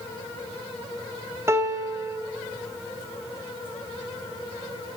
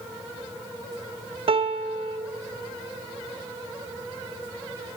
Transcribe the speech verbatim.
(no speech)